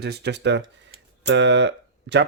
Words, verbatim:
Just just the the